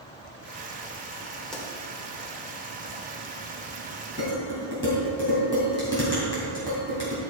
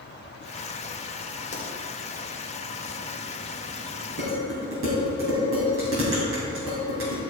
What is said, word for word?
(no speech)